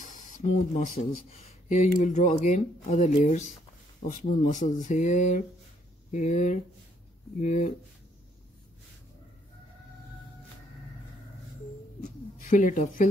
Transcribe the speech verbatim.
smooth muscles. Here you will draw again other layers of smooth muscles, here, here, here. Fill it up, fill